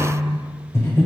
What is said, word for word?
(no speech)